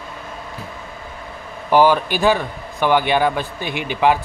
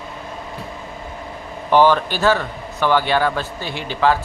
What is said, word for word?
और इधर सवा ग्यारह बजते ही डिपार्चर